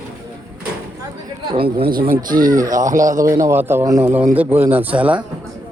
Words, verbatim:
మంచి ఆహ్లాదమైన వాతావరణంలో ఉంది భోజనశాల.